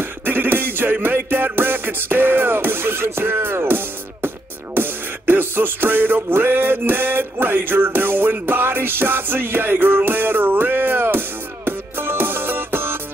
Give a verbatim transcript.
D J, make that record skip. It's a straight up redneck rager doing body shots of Jaeger. Let her rip.